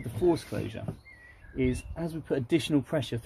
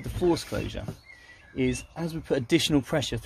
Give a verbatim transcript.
The force closure is as we put additional pressure